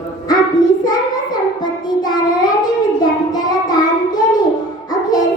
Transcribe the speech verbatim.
आपली सर्व संपत्ती ताराराणी विद्यापीठाला दान केली. अखेर